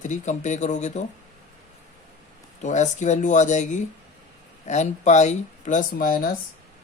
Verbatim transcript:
three compare करोगे तो तो एस की वैल्यू आ जाएगी एन पाई प्लस माइनस